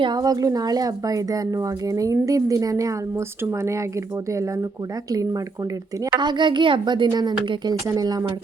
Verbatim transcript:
ಯಾವಾಗಲೂ ನಾಳೆ ಹಬ್ಬ ಇದೆ ಅನ್ನುವಾಗೇನೆ ಹಿಂದಿನ ದಿನನೇ ಆಲ್ಮೋಸ್ಟ್ ಮನೆ ಆಗಿರ್ಬೋದು ಎಲ್ಲನೂ ಕೂಡ ಕ್ಲೀನ್ ಮಾಡ್ಕೊಂಡಿರ್ತೀನಿ. ಹಾಗಾಗಿ ಹಬ್ಬ ದಿನ ನನಗೆ ಕೆಲಸನೆಲ್ಲ ಮಾಡ್ಕೊಂಡು